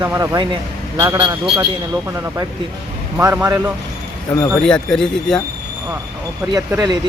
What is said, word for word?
અમારા ભાઈને લાકડાના ધોકાથી અને લોખંડના પાઇપથી માર મારેલો. તમે ફરિયાદ કરી હતી ત્યાં? ફરિયાદ કરેલી હતી.